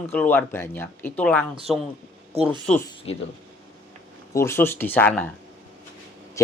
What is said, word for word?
keluar banyak, itu langsung kursus gitu loh. Kursus di sana.